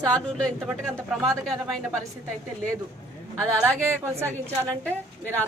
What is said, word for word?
సాలూరులో ఇంత మటుకు అంత ప్రమాదకరమైన పరిస్థితి అయితే లేదు. అది అలాగే కొనసాగించాలంటే మీరు